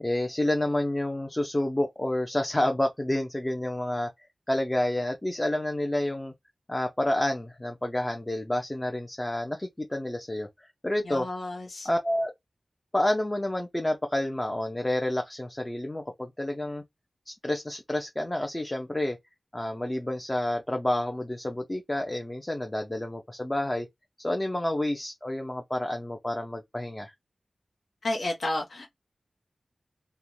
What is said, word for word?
eh, sila naman yung susubok or sasabak din sa ganyang mga kalagayan. At least alam na nila yung, ah, paraan ng pagha-handle base na rin sa nakikita nila sa'yo. Pero ito, Yes. ah, paano mo naman pinapakalma o nire-relax yung sarili mo kapag talagang stress na stress ka na? Kasi siyempre, ah, maliban sa trabaho mo dun sa botika, eh, minsan nadadala mo pa sa bahay. So, ano yung mga ways o yung mga paraan mo para magpahinga? Ay eto,